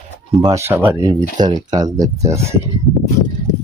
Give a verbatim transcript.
বাসা বাড়ির ভিতরে কাজ দেখতে আছি।